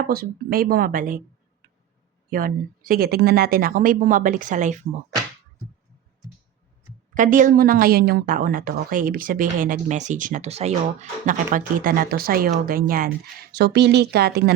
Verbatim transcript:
Tapos may bumabalik. Yon. Sige, tignan natin na kung may bumabalik sa life mo. Ka-deal mo na ngayon yung tao na to. Okay, ibig sabihin nag-message na to sa'yo, nakipagkita na to sa'yo, ganyan. So, pili ka, tignan